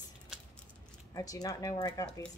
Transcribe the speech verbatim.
I do not know where I got these